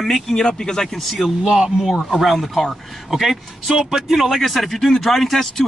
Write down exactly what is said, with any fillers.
I'm making it up because I can see a lot more around the car. Okay, so but you know, like I said, if you're doing the driving test, two